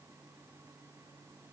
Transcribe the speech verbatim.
(no speech)